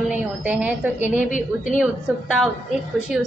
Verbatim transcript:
नहीं होते हैं, तो इन्हें भी उतनी उत्सुकता, उतनी खुशी